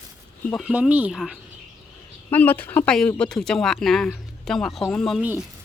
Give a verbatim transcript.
บ่บ่มีค่ะมันบ่เข้าไปบ่ถึงจังหวะนะจังหวะของมันบ่มี